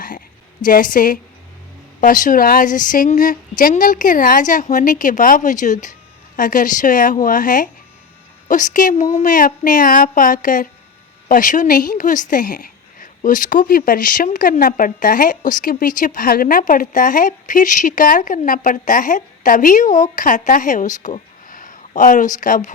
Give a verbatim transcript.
है। जैसे पशुराज सिंह जंगल के राजा होने के बावजूद अगर सोया हुआ है, उसके मुंह में अपने आप आकर पशु नहीं घुसते हैं, उसको भी परिश्रम करना पड़ता है, उसके पीछे भागना पड़ता है, फिर शिकार करना पड़ता है, तभी वो खाता है उसको और उसका